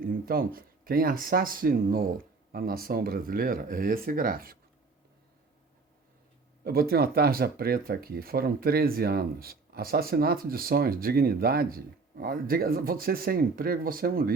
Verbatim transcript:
Então, quem assassinou a nação brasileira é esse gráfico. Eu botei uma tarja preta aqui, foram treze anos. Assassinato de sonhos, dignidade. Você sem emprego, você é um lixo.